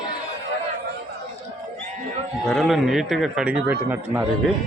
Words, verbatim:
గొర్రెలు నీట్గా కడిగి పెట్టినట్టున్నారు ఇవి.